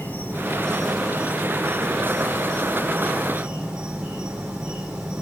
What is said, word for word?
(no speech)